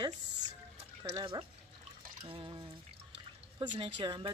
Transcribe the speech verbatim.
Yes, kalaba. Mm. Pozi nekiramba